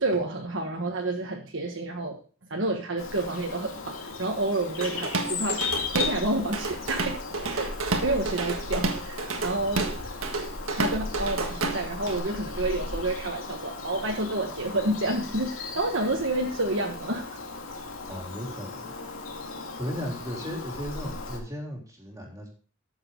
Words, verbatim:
对我很好，然后他就是很贴心，然后反正我觉得他就各方面都很棒。然后偶尔我们就会开玩笑，他今天还帮我绑鞋带，因为我鞋带掉，然后他就帮我绑鞋带，然后我就可能就会有时候就会开玩笑说，哦，拜托跟我结婚这样子。然后我想说是因为这样吗？哦，有可能。我跟你讲，有些有些那种有些那种直男，那